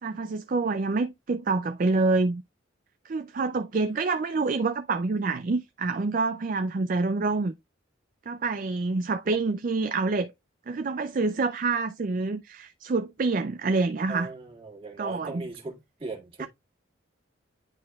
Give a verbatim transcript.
ซานฟรานซิสโกอะยังไม่ติดต่อกลับไปเลย คือพอตกเย็นก็ยังไม่รู้อีกว่ากระเป๋าอยู่ไหน อ่าอ้นก็พยายามทำใจร่มๆ ก็ไปช้อปปิ้งที่เอาท์เลก็คือต้องไปซื้อเสื้อผ้าซื้อชุดเปลี่ยนอะไรอย่างเงี้ยอ่าค่ะ อย่างก่น้อยอนต้องมีชุดเปลี่ยนชุด